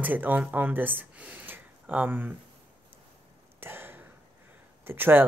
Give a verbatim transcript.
on on this um the trail.